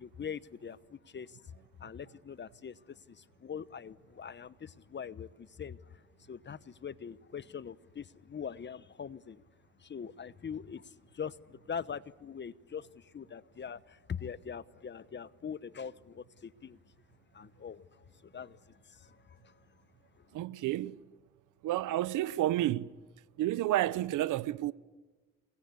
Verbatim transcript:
They wear it with their full chest and let it know that yes, this is what I I am. This is who I represent. So that is where the question of this who I am comes in. So I feel it's just that's why people wear it, just to show that they are they are they are they are, they are bold about what they think and all. So that is it. Okay. Well, I would say for me, the reason why I think a lot of people